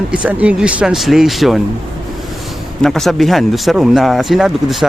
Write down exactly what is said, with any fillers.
It's an English translation ng kasabihan doon sa room na sinabi ko doon sa